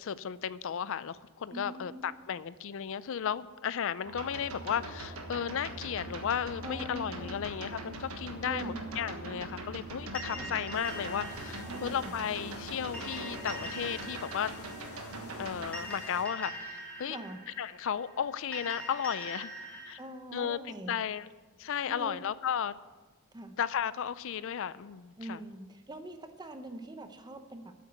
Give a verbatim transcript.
เสิร์ฟจนเต็มโต๊ะค่ะแล้วคนก็เออตักแบ่งกันกินอะไรเงี้ยคือแล้วอาหารมันก็ไม่ได้แบบว่าเออน่าเกลียดหรือว่าเออไม่อร่อยหรืออะไรอย่างเงี้ยค่ะมันก็กินได้หมดทุกอย่างเลยอะค่ะก็เลยอุ้ยประทับใจมากเลยว่าเออเราไปเที่ยวที่ต่างประเทศที่แบบว่าเออมาเก๊าอะค่ะเฮ้ยค่ะอาหารเขาโอเคนะอร่อยอะ อ๋เออติดอใจใช่อร่อยแล้วก็ค่ะราคาก็โอเคด้วยค่ะอืมอืค่ะ มแล้วมีสักจานหนึ่งที่แบบชอบเป็นแบบ